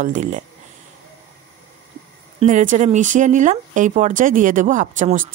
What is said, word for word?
দিলে নেড়েচেড়ে মিশিয়ে নিলাম। এই পর্যায়ে দিয়ে দেবো হাফ চামচ